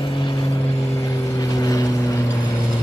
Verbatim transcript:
(no speech)